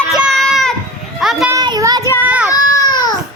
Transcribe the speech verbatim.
Action! Okay, watch out!